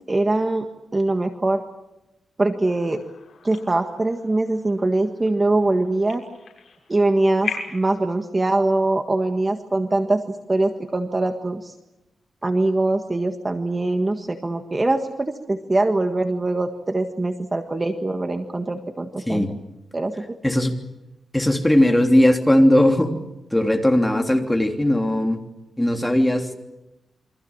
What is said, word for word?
Era lo mejor porque que estabas tres meses sin colegio y luego volvías y venías más bronceado o venías con tantas historias que contar a tus amigos y ellos también, no sé, como que era súper especial volver luego tres meses al colegio y volver a encontrarte con tu gente. Sí, Era súper esos, esos primeros días cuando tú retornabas al colegio y no, y no sabías